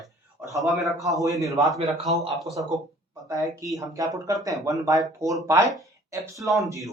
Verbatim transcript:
और हवा में रखा हो या निर्वात में रखा हो, आपको सबको पता है कि हम क्या पुट करते हैं, one by four pi epsilon zero.